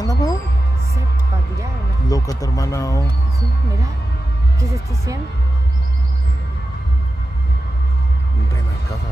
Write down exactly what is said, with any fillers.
¿Anda, po? Sepa, diablo. Loca tu hermana, oh. Sí, mira. ¿Qué es este cien?